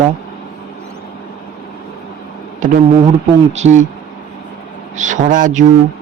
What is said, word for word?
তারপরে ময়ূরপঙ্খী, সরাজু,